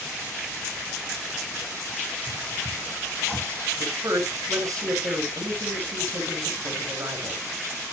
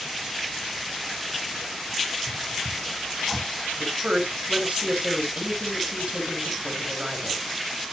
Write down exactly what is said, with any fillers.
But first, let us see if there is anything that can be taken to support his arrival.